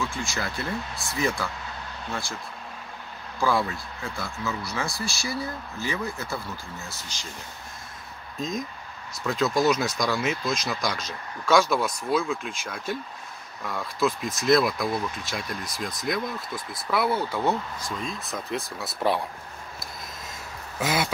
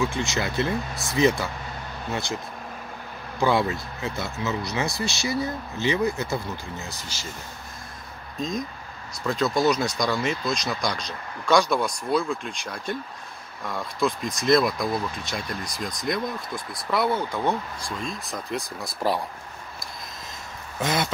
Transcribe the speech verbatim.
Выключатели света. Значит, правый это наружное освещение, левый это внутреннее освещение. И с противоположной стороны точно так же. У каждого свой выключатель. Кто спит слева, того выключатель и свет слева. Кто спит справа, у того свои, соответственно, справа.